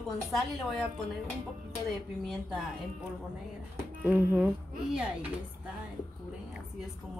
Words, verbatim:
con sal y le voy a poner un poquito de pimienta en polvo negra. Uh-huh. Y ahí está el puré, así es como